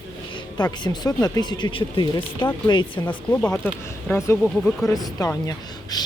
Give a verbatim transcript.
Так, сімсот на тисячу чотириста. Клеїться на скло багаторазового використання.